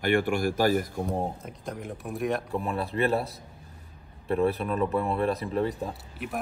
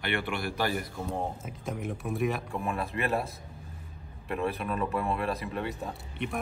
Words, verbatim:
Hay otros detalles como... Aquí también lo pondría. Como en las bielas, pero eso no lo podemos ver a simple vista. Y para